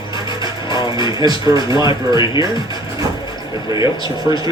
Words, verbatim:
on the Hesburgh Library here. Everybody else refers to